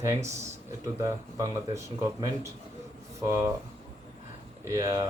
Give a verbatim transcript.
thanks to the Bangladesh government for yeah,